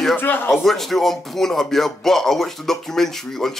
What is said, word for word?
Yeah, I watched it on Pornhub, yeah, but I watched the documentary on